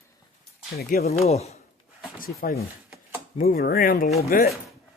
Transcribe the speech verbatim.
Gonna give it a little, see if I can move it around a little bit.